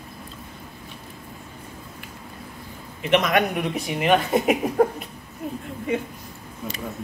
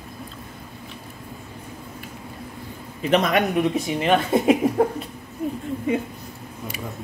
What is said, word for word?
Kita makan duduk di sini lah.